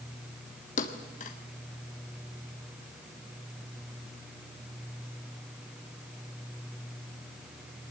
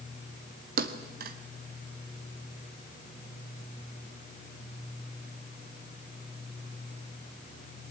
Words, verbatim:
(no speech)